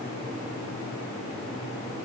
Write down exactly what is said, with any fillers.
(no speech)